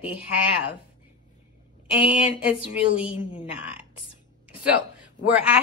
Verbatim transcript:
they have, and it's really not. So where I